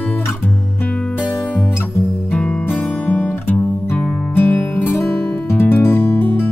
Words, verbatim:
(no speech)